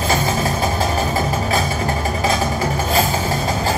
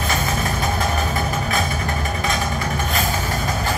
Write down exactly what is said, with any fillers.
(no speech)